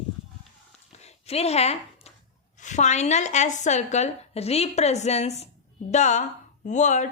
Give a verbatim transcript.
फिर है final S circle represents the word